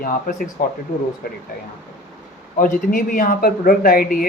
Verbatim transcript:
यहाँ पर six forty two रोज़ का डेटा है यहाँ पर। और जितनी भी यहाँ पर प्रोडक्ट आईडी है